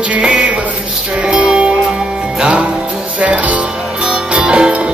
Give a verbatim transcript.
G with your strength, not disaster.